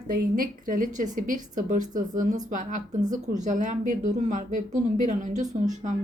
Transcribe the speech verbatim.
Değnek kraliçesi, bir sabırsızlığınız var. Aklınızı kurcalayan bir durum var ve bunun bir an önce sonuçlanması